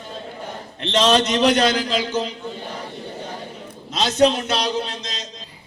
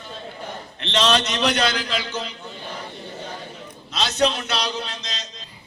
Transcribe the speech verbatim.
എല്ലാ ജീവജാലങ്ങൾക്കും നാശമുണ്ടാകുമെന്ന്